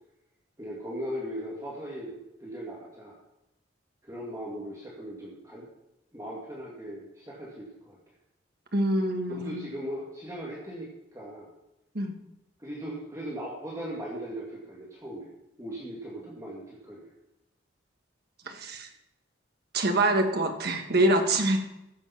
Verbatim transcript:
그냥 건강을 위해서 서서히 늘려나가자. 그런 마음으로 시작하면 좀 간, 마음 편하게 시작할 수 있을 것 같아요. 음. 저도 지금 시작을 했으니까 음. 그래도 그래도 나보다는 많이 달렸을 거예요. 처음에 오십 미터보다 많이 될 거예요. 재봐야 될 것 같아. 내일 아침에